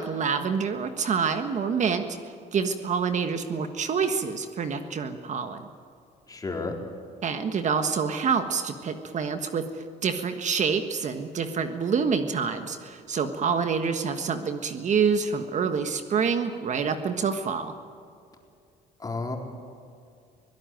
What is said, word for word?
lavender or thyme or mint gives pollinators more choices for nectar and pollen. Sure. And it also helps to pick plants with different shapes and different blooming times, so pollinators have something to use from early spring right up until fall. Uh,